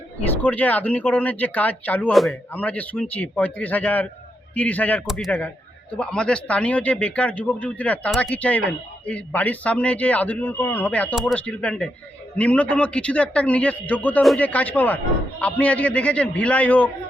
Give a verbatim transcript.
ইসকোর যে আধুনিকরণের যে কাজ চালু হবে, আমরা যে শুনছি পঁয়ত্রিশ হাজার তিরিশ হাজার কোটি টাকার, তো আমাদের স্থানীয় যে বেকার যুবক যুবতীরা তারা কি চাইবেন এই বাড়ির সামনে যে আধুনিকরণ হবে এত বড় স্টিল প্ল্যান্টে নিম্নতম কিছু তো একটা নিজের যোগ্যতা অনুযায়ী কাজ পাওয়ার? আপনি আজকে দেখেছেন ভিলাই হোক